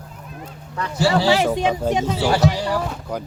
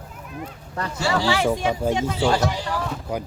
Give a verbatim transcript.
เสียนให้โศกกับยี่โศกก่อน